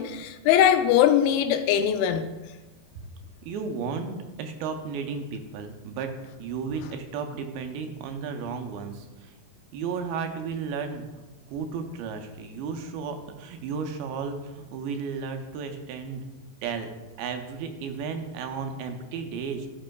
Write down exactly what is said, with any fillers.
where I won't need anyone. You won't stop needing people, but you will stop depending on the wrong ones. Your heart will learn who to trust. Your soul, your soul will learn to stand tall every even on empty days.